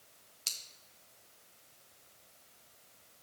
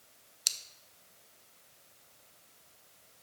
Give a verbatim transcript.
(no speech)